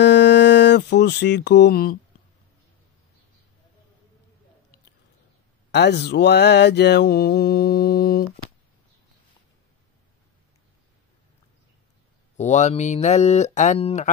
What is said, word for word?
أنفسكم أزواجا ومن الأنعام